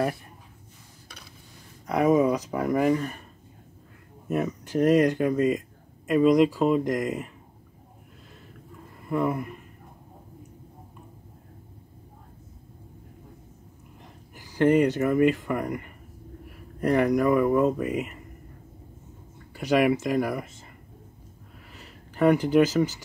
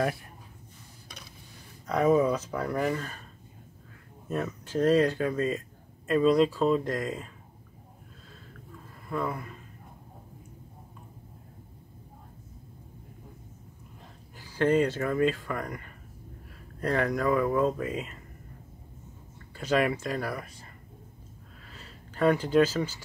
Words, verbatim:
I will, Spider-Man. Yep, today is going to be a really cold day. Well, today is going to be fun. And I know it will be. Because I am Thanos. Time to do some stuff.